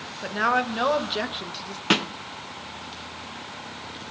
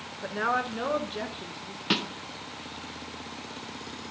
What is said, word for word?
But now I have no objection to this.